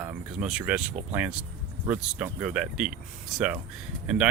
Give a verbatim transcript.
because um, most of your vegetable plants roots don't go that deep. So, and